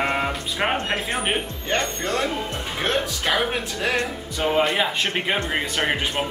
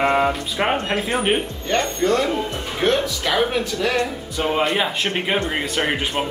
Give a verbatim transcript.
Um, Scott, how you feeling, dude? Yeah, feeling good. Skyrman today. So uh, yeah, should be good. We're gonna get started here just one.